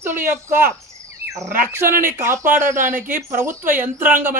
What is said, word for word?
యొక్క రక్షణని కాపాడడానికి ప్రభుత్వ యంత్రాంగం